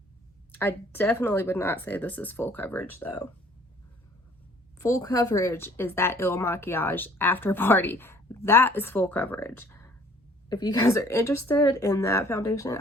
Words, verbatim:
I definitely would not say this is full coverage though. Full coverage is that Il Makiage after party. That is full coverage. If you guys are interested in that foundation,